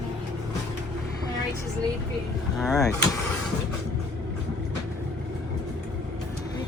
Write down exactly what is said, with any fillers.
Mary, she's sleeping. All right.